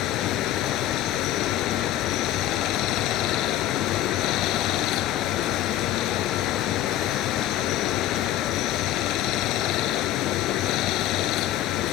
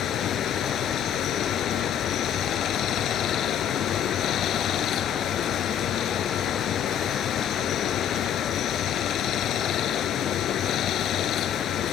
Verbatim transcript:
(no speech)